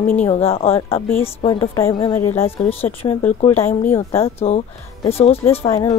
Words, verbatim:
भी नहीं होगा। और अभी इस पॉइंट ऑफ टाइम में मैं रियलाइज़ करूँ सच में बिल्कुल टाइम नहीं होता। तो रिसोर्सलेस फाइनल